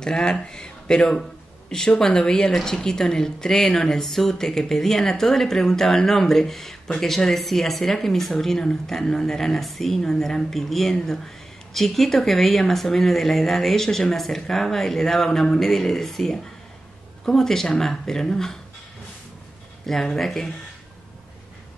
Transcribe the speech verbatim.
entrar, pero yo cuando veía a los chiquitos en el tren o en el subte que pedían, a todos le preguntaban el nombre, porque yo decía, ¿será que mis sobrinos no están, no andarán así, no andarán pidiendo? Chiquitos que veía más o menos de la edad de ellos, yo me acercaba y le daba una moneda y le decía, ¿cómo te llamas? Pero no, la verdad que